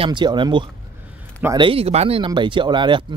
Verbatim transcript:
năm triệu này mua. Loại đấy thì cứ bán lên năm bảy triệu là đẹp.